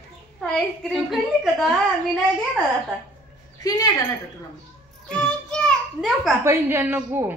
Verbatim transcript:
Ice cream खाल्ली का दा? मी नाही देणार आता. फिनेटा नाही तुला देऊ का? पैंजण नको.